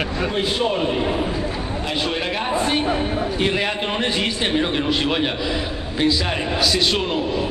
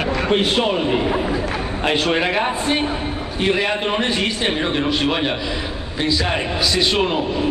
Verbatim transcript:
Quei soldi ai suoi ragazzi, il reato non esiste a meno che non si voglia pensare se sono